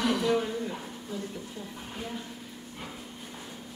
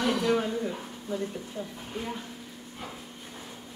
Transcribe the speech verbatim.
Wanted to try. Yeah.